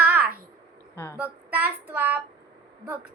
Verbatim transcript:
आहे. भक्तास्त्वा भक्त